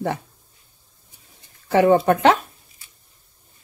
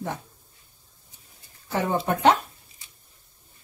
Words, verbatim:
ഇതാ കറുവപ്പട്ട,